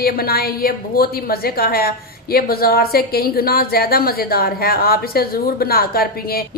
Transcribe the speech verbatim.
ये बनाएं, ये बहुत ही मजे का है, ये बाजार से कई गुना ज्यादा मजेदार है। आप इसे जरूर बनाकर पिए।